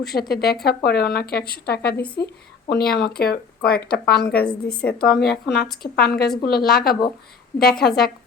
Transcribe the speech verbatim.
ওর সাথে দেখা, পরে ওনাকে একশো টাকা দিছি, উনি আমাকে কয়েকটা পান গাছ দিছে। তো আমি এখন আজকে পান গাছগুলো লাগাবো, দেখা যাক